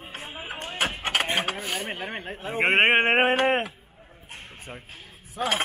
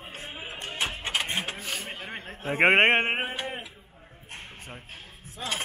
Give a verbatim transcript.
Go, go, go, go, go, go. Sorry.